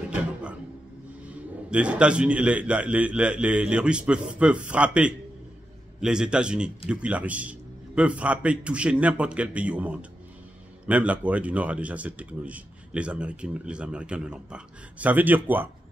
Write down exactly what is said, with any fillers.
Les États-Unis, les, les, les, les, les Russes peuvent, peuvent frapper les États-Unis depuis la Russie. Peuvent frapper, toucher n'importe quel pays au monde. Même la Corée du Nord a déjà cette technologie. Les Américains, les Américains ne l'ont pas. Ça veut dire quoi?